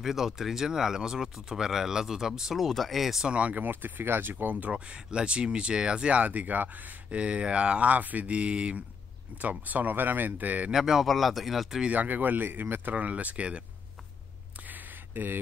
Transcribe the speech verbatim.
Pidotter in generale, ma soprattutto per la tuta assoluta, e sono anche molto efficaci contro la cimice asiatica, eh, afidi, insomma sono veramente, ne abbiamo parlato in altri video, anche quelli li metterò nelle schede. Eh,